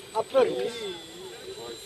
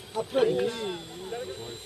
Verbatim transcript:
আপনার